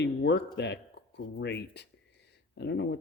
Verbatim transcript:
work that great. I don't know what